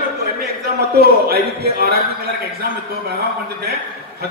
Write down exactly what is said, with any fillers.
M A exam ಮತ್ತು I B P R R B colour exam ಇತ್ತು ಬೆಳಗಾವಿ ಬಂದಿದ್ದೆ.